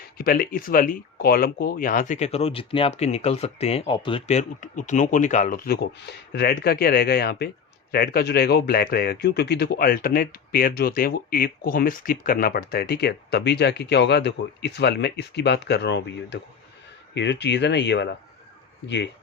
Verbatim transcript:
कि पहले इस वाली कॉलम को यहाँ से क्या करो, जितने आपके निकल सकते हैं ऑपोजिट पेयर उत, उतनों को निकाल लो। तो देखो रेड का क्या रहेगा, यहाँ पे रेड का जो रहेगा वो ब्लैक रहेगा। क्यों? क्योंकि देखो अल्टरनेट पेयर जो होते हैं वो एक को हमें स्किप करना पड़ता है, ठीक है, तभी जाके क्या होगा। देखो इस वाले में इसकी बात कर रहा हूँ अभी, ये देखो ये जो चीज़ है ना, ये वाला, ये